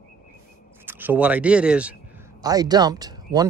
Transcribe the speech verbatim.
So what I did is I dumped one